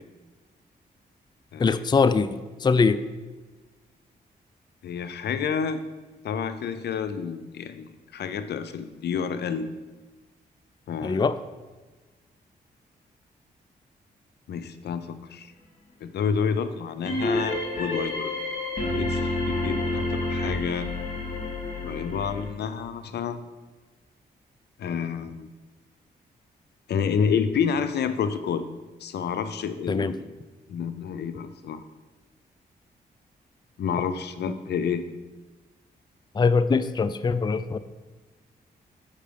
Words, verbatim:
آه، الاختصار ايه؟ اختصار ليه؟ هي حاجة تبع كده كده ال- يعني حاجة بتبقى في ال يو آر إل. ايوه. ماشي، تعال نفكر. ال دبليو دبليو دوت معناها وورلد وايد ويب. ال اتش تي تي بي ممكن تبقى حاجة قريبة منها مثلا. آه، يعني ال ال بي أنا عارف إن هي بروتوكول، بس ما أعرفش ال تمام. ده ده إيه بقى الصراحة. ما أعرفش ده هي إيه. هايبر تكست ترانسفير بروتوكول.